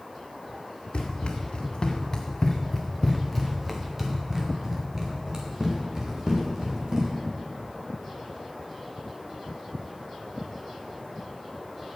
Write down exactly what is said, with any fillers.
(no speech)